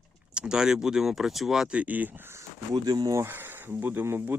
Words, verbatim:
Далі будемо працювати і будемо, будемо, будемо